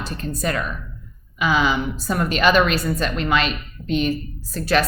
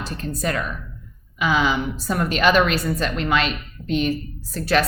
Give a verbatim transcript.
to consider. Um, some of the other reasons that we might be suggesting